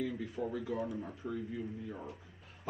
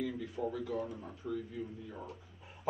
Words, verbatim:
Before we go into my preview of New York.